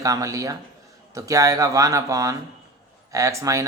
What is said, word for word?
कामन लिया तो क्या आएगा वन अपॉन एक्स माइनस